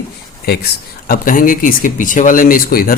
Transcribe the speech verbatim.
X. अब कहेंगे कि इसके पीछे वाले में इसको इधर